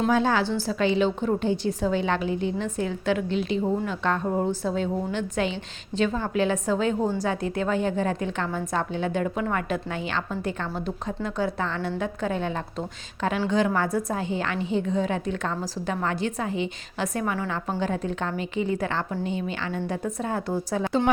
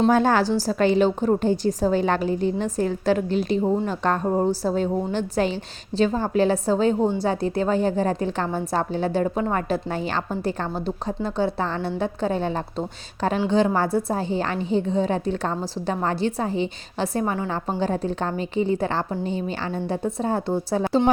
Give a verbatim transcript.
तुम्हाला अजून सकाळी लवकर उठायची सवय लागलेली नसेल तर गिल्टी होऊ नका, हळूहळू सवय होऊनच जाईल. जेव्हा आपल्याला सवय होऊन जाते तेव्हा या घरातील कामांचा आपल्याला दडपण वाटत नाही. आपण ते कामं दुःखात न करता आनंदात करायला लागतो. कारण घर माझंच आहे आणि हे घरातील कामंसुद्धा माझीच आहे असे मानून आपण घरातील कामे केली तर आपण नेहमी आनंदातच राहतो. चला तुम्हाला